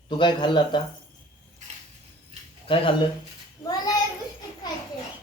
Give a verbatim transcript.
तू काय खाल्लं आता? काय खाल्लं? मला एक बिस्किट खायचे.